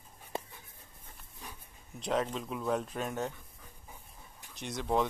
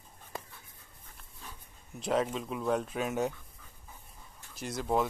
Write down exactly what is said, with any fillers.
Jack बिल्कुल well trained है, चीज़ें बहुत